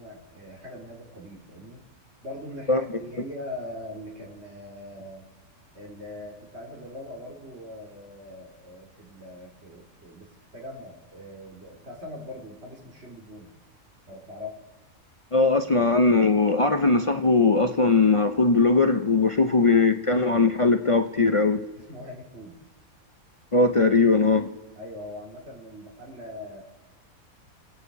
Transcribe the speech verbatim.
آه، حاجه من هذا القبيل، فاهمني؟ برضه من الحاجات اللي هي اللي كان آه، ال- انت عارف ان الرابع برضه آه، آه، في ال- في في- بس في التجمع، آه، بتاع سمك برضه، محل اسمه الشيمب زون، لو تعرفه. اه، اسمع عنه. اعرف ان صاحبه اصلا فود بلوجر، وبشوفه بيتكلم عن المحل بتاعه كتير قوي. اسمه هاني فود. اه تقريبا اه. ايوه، هو عامة المحل